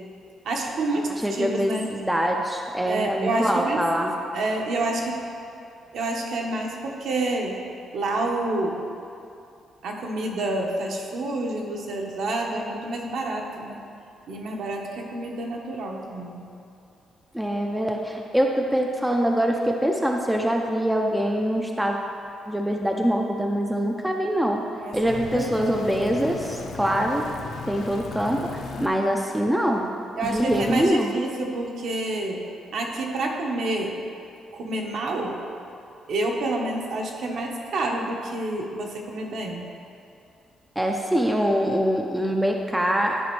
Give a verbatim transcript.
Acho que por muitos motivos, né? A diversidade é, é muito alta lá. É, eu, acho, eu acho que é mais porque lá o, a comida fast food, industrializada, é muito mais barata, né? E mais barato que a comida natural também. É verdade. Eu tô falando agora, eu fiquei pensando se eu já vi alguém no estado de obesidade mórbida, mas eu nunca vi, não. Eu já vi pessoas obesas, claro, tem em todo canto, mas assim não. Eu acho que é mais difícil porque aqui pra comer, comer mal, eu pelo menos acho que é mais caro do que você comer bem. É sim, um, um, um B K